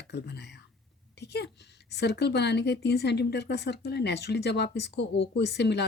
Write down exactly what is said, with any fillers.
Circle बनाया। ठीक है, सर्कल बनाने के तीन सेंटीमीटर का सर्कल है। नेचुरली जब आप इसको ओ को इससे मिला